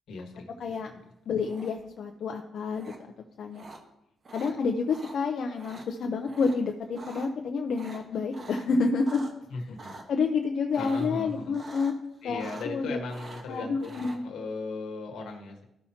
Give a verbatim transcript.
Iya sih. Atau kayak beliin dia sesuatu apa gitu atau misalnya kadang ada juga sih Kak yang emang susah banget buat dideketin padahal kitanya udah niat baik. Kadang gitu juga ada Heeh gitu, heeh. heeh, kayak Iya, dan aku itu lihat emang kan tergantung, mhm. eee, orangnya sih.